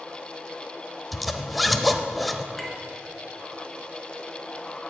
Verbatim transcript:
(no speech)